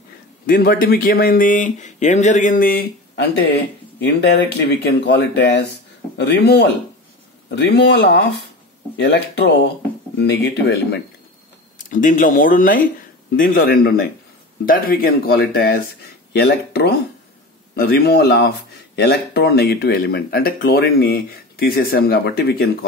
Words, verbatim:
దీన్ని బట్టి మీకు ఏమైంది, ఏం జరిగింది అంటే indirectly we can call it as removal removal of electro negative element. దీంట్లో మూడు ఉన్నాయి, దీంట్లో రెండు ఉన్నాయి. That we can call it as electro removal of electro negative element. అంటే క్లోరిన్ ని తీసేసాం కాబట్టి వీ కెన్